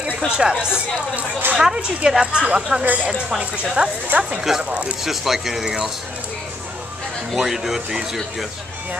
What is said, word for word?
Your push-ups. How did you get up to one hundred twenty push-ups? That's, that's incredible. It's just like anything else. The more you do it, the easier it gets. Yeah.